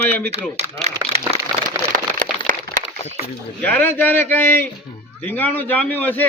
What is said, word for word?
મિત્રો જયારે જયારે કઈ ધીંગાણું જામ્યું હશે